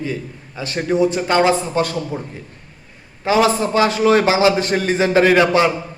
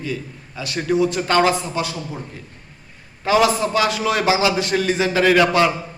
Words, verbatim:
আর সেটি হচ্ছে তাওরাত ছাপা সম্পর্কে। তাওরাত ছাপা আসলে বাংলাদেশের লিজেন্ডারি র্যাপার